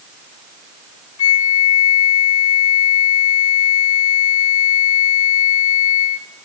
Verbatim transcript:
(no speech)